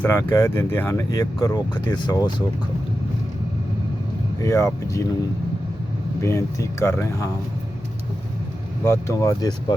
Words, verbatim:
ਤਰ੍ਹਾਂ ਕਹਿ ਦਿੰਦੇ ਹਨ, ਇੱਕ ਰੁੱਖ ਤੇ ਸੌ ਸੁੱਖ। ਇਹ ਆਪ ਜੀ ਨੂੰ ਬੇਨਤੀ ਕਰ ਰਹੇ ਹਾਂ, ਵੱਧ ਤੋਂ ਵੱਧ ਇਸ